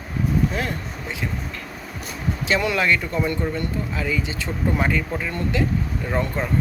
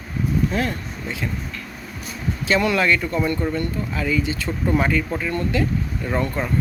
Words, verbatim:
হ্যাঁ দেখেন কেমন লাগে একটু কমেন্ট করবেন তো। আর এই যে ছোট্ট মাটির পটের মধ্যে রং করা